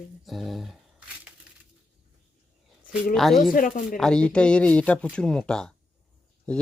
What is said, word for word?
আর এটা এর এটা প্রচুর মোটা।